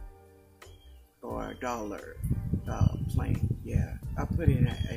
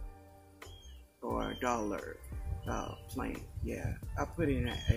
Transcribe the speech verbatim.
or dollar. Uh, plane. Yeah, I put in a,